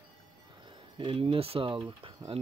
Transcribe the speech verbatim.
Eline sağlık.